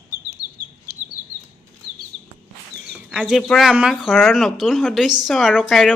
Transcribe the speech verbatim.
আজিৰ পৰা আমাৰ ঘৰৰ নতুন সদস্য আৰু কাইৰ